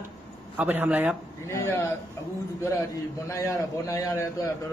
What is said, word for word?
เอาไปทำอะไรครับทีนี้อาวุธตัวที่บนหน้ายาบนหน้ายาเลยตัว